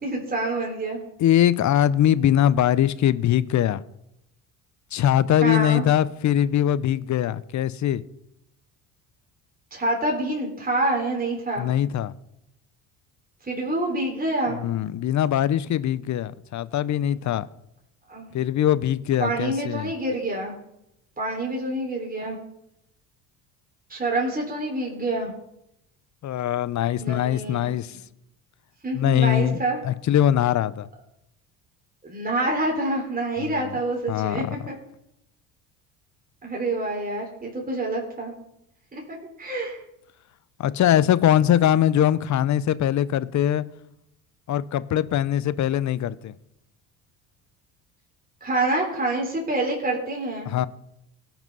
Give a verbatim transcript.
इंसान बन गया। एक आदमी बिना बारिश के भीग गया। छाता भी नहीं हाँ। था फिर भी वह भीग गया, कैसे? छाता भी था या नहीं था? नहीं था। फिर भी वो भीग गया। हम्म बिना बारिश के भीग गया, छाता भी नहीं था, फिर भी वो भीग गया, पानी में कैसे? तो नहीं गिर गया? पानी में तो नहीं गिर गया? शर्म से तो नहीं भीग गया? नाइस नाइस नहीं। नाइस। नाइस था। नहीं, एक्चुअली वो नहा रहा था। नहा रहा था? नहा ही रहा था वो सच में? हाँ। अरे वाह यार, ये तो कुछ अलग था। अच्छा, ऐसा कौन सा काम है जो हम खाने से पहले करते हैं और कपड़े पहनने से पहले नहीं करते? खाना खाने से पहले करते हैं? हाँ।